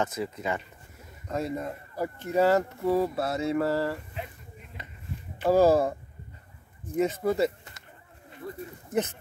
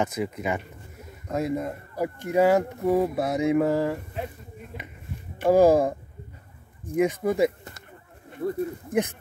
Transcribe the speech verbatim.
किराँत होइन किराँतको बारेमा अब यसको त यस